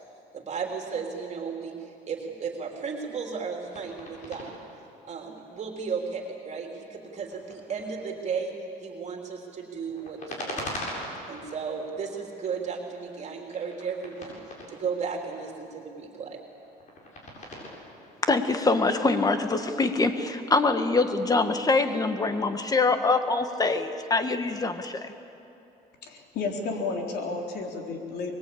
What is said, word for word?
The Bible says, you know, we if if our principles are aligned with God, um, we'll be okay, right? Because at the end of the day, he wants us to do what's right. And so this is good, Doctor Nikki. I encourage everyone to go back and listen to the replay. Thank you so much, Queen Margie, for speaking. I'm going to yield to John Mache, and I'm bring Mama Cheryl up on stage. I yield to you, John Mache. Yes, good morning to all tears of the